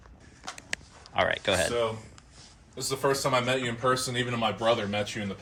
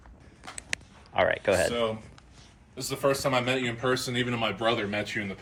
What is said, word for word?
All right, go ahead. So this is the first time I met you in person. Even though my brother met you in the